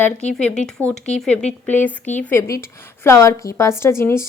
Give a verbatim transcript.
আর কি, favourite food কি, favourite place কি, ফেভারিট ফ্লাওয়ার কি, পাঁচটা জিনিস